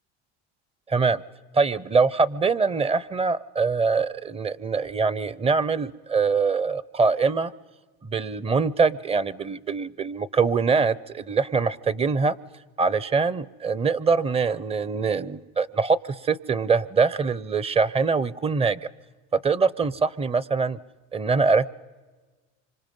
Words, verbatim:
تمام. طيب لو حبينا إن إحنا آآ ن ن يعني نعمل آآ قائمة بالمنتج يعني بال بال بالمكونات اللي إحنا محتاجينها علشان نقدر ن ن ن نحط السيستم ده داخل الشاحنة ويكون ناجح، فتقدر تنصحني مثلًا إن أنا أرك